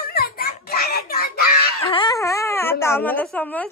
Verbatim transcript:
हा हा आता आम्हाला समज